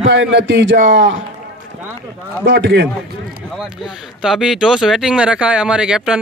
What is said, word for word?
नतीजा डॉट गेंद। तो अभी टॉस वेटिंग में रखा है हमारे कैप्टन